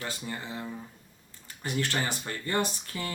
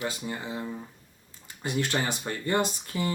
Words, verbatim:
właśnie um, zniszczenia swojej wioski.